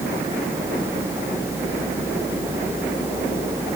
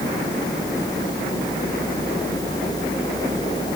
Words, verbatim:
(no speech)